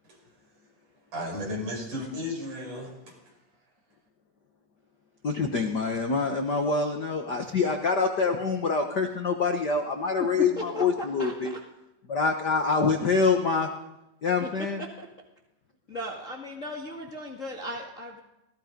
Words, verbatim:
I'm in the midst of Israel. What you think, Maya? Am I am I wilding out? I see. I got out that room without cursing nobody out. I might have raised my voice a little bit, but I I, I withheld my. You know what I'm saying? No, I mean no. You were doing good. I I